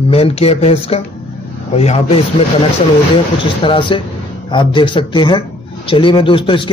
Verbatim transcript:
Main cap है इसका, और यहाँ पे इसमें कनेक्शन होते हैं कुछ इस तरह से आप देख सकते हैं। चलिए मैं दोस्तों इसके